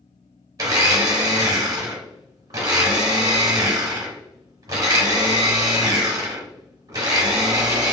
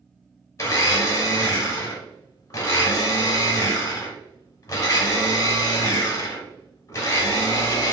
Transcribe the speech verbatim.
(no speech)